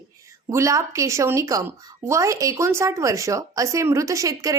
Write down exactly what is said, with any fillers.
गुलाब केशव निकम, वय एकोणसाठ वर्ष, असे मृत शेतकरी